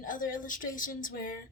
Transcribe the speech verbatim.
other illustrations where